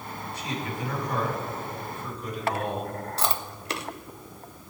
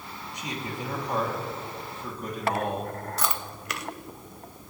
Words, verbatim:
She had given her heart for good and all.